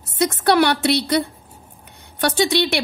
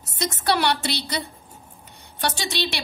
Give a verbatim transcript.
six comma three க்கு first three table